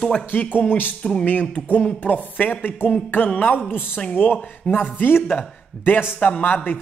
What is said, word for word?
Estou aqui como instrumento, como um profeta e como canal do Senhor na vida desta amada